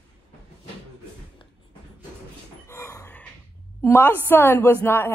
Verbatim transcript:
My son was not